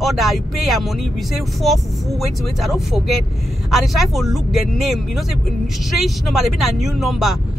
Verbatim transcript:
order, you pay your money, we say four fufu, wait, wait, I don't forget. I try for look the name, you know, say strange number, they been a new number.